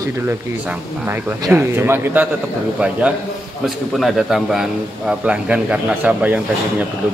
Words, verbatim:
sudah lagi sampah. Naik lagi. Ya, cuma kita tetap berupaya meskipun ada tambahan uh, pelanggan karena sampah yang tadinya belum